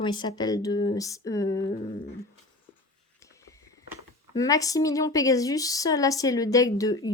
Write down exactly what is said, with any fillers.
comment il s'appelle, de euh, Maximilian Pegasus. Là, c'est le deck de